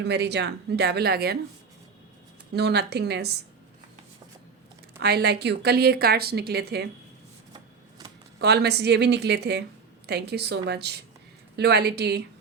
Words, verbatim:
मेरी जान, डेविल आ गया ना, no nothingness, I like you, कल ये कार्ड्स निकले थे, कॉल मैसेज ये भी निकले थे, thank you so much, loyalty,